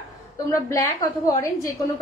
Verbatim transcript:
তোমরা ব্ল্যাক অথবা অরেঞ্জ যে কোনো